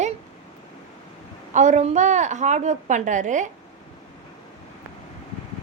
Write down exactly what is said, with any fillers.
அவர் ரொம்ப hard work பண்ணுறாரு.